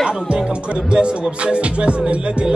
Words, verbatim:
I don't think I'm crazy, blessed, so obsessed with dressing and looking like